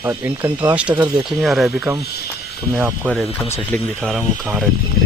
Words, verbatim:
और in contrast अगर देखेंगे अरेबिकम, तो मैं आपको अरेबिकम सेटलिंग दिखा रहा हूँ वो कहाँ रहती है।